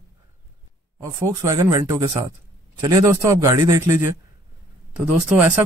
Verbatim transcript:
और Volkswagen Vento के साथ। चलिए दोस्तों आप गाड़ी देख लीजिए। तो दोस्तों ऐसा